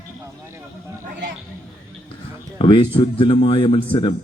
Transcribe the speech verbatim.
അവയെ ശുദ്ധമായ മത്സരം